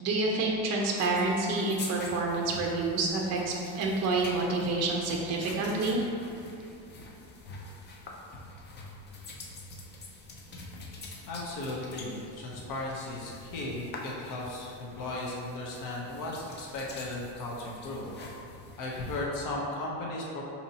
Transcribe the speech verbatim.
Do you think transparency in performance reviews affects employee motivation significantly? Absolutely. Transparency is key. It helps employees understand what's expected and how to improve. I've heard some companies pro-